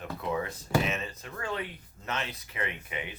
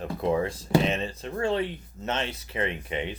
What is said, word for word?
of course, and it's a really nice carrying case.